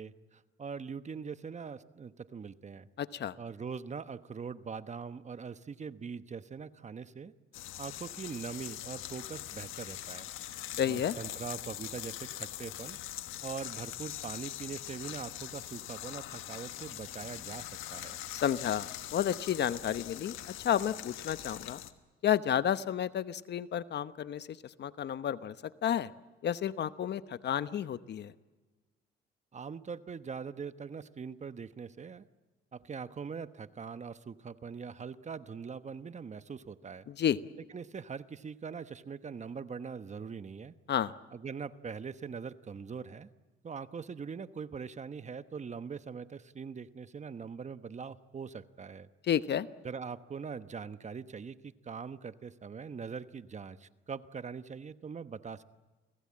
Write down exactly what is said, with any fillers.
और ल्यूटिन जैसे ना तत्व मिलते हैं। अच्छा। और रोज़ ना अखरोट, बादाम और अलसी के बीज जैसे ना खाने से आँखों की नमी और फ़ोकस बेहतर रहता है। सही और है। संतरा, पपीता जैसे खट्टे फल और भरपूर पानी पीने से भी ना आँखों का सूखापन और थकावट से बचाया जा सकता है। समझा। बहुत अच्छी जानकारी मिली। अच्छा, अब मैं पूछना चाहूँगा, क्या ज़्यादा समय तक स्क्रीन पर काम करने से चश्मा का नंबर बढ़ सकता है या सिर्फ़ आँखों में थकान ही होती है? आमतौर पे ज़्यादा देर तक ना स्क्रीन पर देखने से आपकी आंखों में ना थकान और सूखापन या हल्का धुंधलापन भी ना महसूस होता है। जी। लेकिन इससे हर किसी का ना चश्मे का नंबर बढ़ना ज़रूरी नहीं है। हाँ। अगर ना पहले से नज़र कमज़ोर है तो आंखों से जुड़ी ना कोई परेशानी है तो लंबे समय तक स्क्रीन देखने से ना नंबर में बदलाव हो सकता है। ठीक है। अगर आपको ना जानकारी चाहिए कि काम करते समय नज़र की जांच कब करानी चाहिए तो मैं बता सकता हूँ।